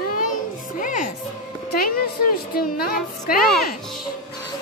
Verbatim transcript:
Nice. Dinosaurs do not scratch.